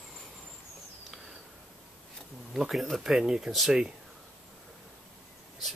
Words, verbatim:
Looking at the pen, you can see